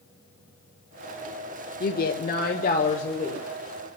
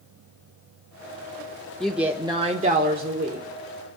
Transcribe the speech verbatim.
You get nine dollars a week.